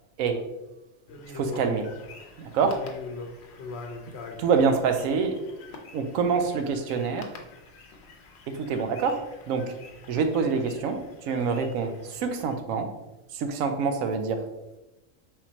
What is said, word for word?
Hé, il faut se calmer. D'accord? Tout va bien se passer. On commence le questionnaire et tout est bon, d'accord? Donc, je vais te poser des questions. Tu me réponds succinctement. Succinctement, ça veut dire